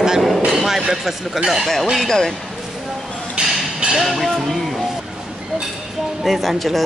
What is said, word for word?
And my breakfast look a lot better. Where are you going? There's Angela.